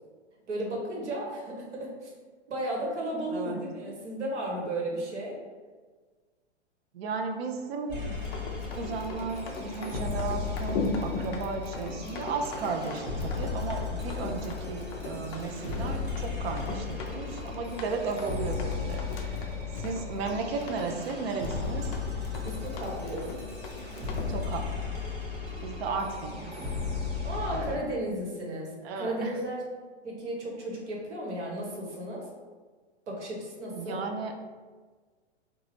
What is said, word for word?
Böyle bakınca bayağı da kalabalık Evet. dedi. Sizde var mı böyle bir şey? Yani bizim kuzenler, bizim jenerasyon akraba içerisinde az kardeşli tabii ama bir önceki e, nesiller çok kardeşliyiz ama giderek azalıyor böyle. Siz memleket neresi? Nerelisiniz? Biz tatlıyoruz. Tokat. Biz de Artvin. Aa, Karadenizlisiniz. Evet. Karadenizler peki çok çocuk yapıyor mu? Yani nasılsınız? Bakış açısı nasıl? Yani